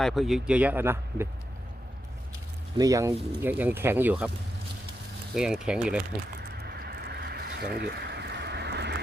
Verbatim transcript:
ได้เพิ่มเยอะแยะแล้วนะนี่ยังยังแข็งอยู่ครับก็ยังแข็งอยู่เลยยังอยู่